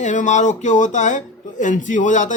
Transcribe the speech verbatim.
M M R okay होता है तो एन सी हो जाता है।